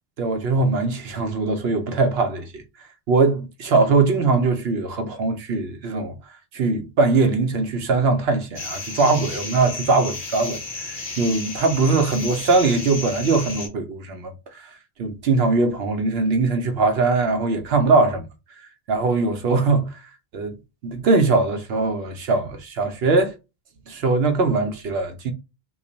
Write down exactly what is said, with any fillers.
对，我觉得我蛮一起相处的，所以我不太怕这些。我小时候经常就去和朋友去这种去半夜凌晨去山上探险啊，去抓鬼，我们要去抓鬼抓鬼。就它不是很多山里就本来就有很多鬼故事嘛，就经常约朋友凌晨凌晨去爬山，然后也看不到什么。然后有时候，呃，更小的时候，小小学时候那更顽皮了，经